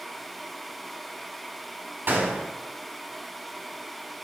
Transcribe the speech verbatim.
(no speech)